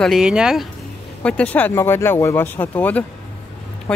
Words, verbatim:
A lényeg, hogy te saját magad leolvashatod,